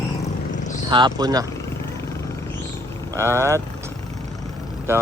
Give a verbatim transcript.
hapon na. At